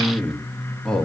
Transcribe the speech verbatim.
Mm. Oh,